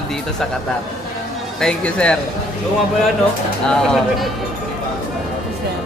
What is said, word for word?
dito sa Qatar. Thank you, sir. Oo nga ba yan, no? Oo.